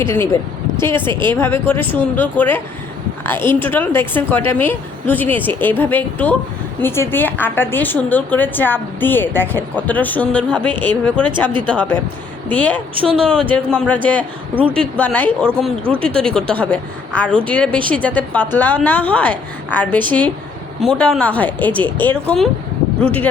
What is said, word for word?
কেটে নেবেন। ঠিক আছে, এইভাবে করে সুন্দর করে ইন টোটাল দেখছেন কয়টা আমি লুচি নিয়েছি। এইভাবে একটু নিচে দিয়ে আটা দিয়ে সুন্দর করে চাপ দিয়ে দেখেন কতটা সুন্দরভাবে এইভাবে করে চাপ দিতে হবে, দিয়ে সুন্দর যেরকম আমরা যে রুটি বানাই ওরকম রুটি তৈরি করতে হবে। আর রুটিটা বেশি যাতে পাতলাও না হয় আর বেশি মোটাও না হয়, এই যে এরকম রুটিটা